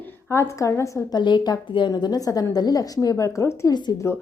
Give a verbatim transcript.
ಆದ ಕಾರಣ ಸ್ವಲ್ಪ ಲೇಟ್ ಆಗ್ತಿದೆ ಅನ್ನೋದನ್ನು ಸದನದಲ್ಲಿ ಲಕ್ಷ್ಮೀ ಹೆಬ್ಬಾಳ್ಕರ್ ಅವರು ತಿಳಿಸಿದರು.